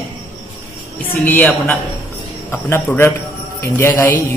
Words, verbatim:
इसीलिए अपना अपना प्रोडक्ट इंडिया का ही